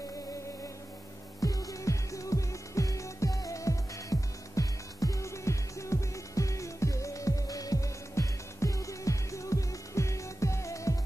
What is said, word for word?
(no speech)